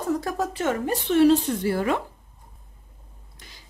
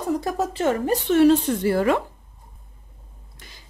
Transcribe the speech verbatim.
Ağzını kapatıyorum ve suyunu süzüyorum.